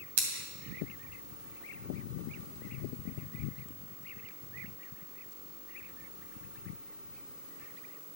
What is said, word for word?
(no speech)